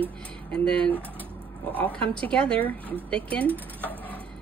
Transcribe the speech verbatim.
and then we'll all come together and thicken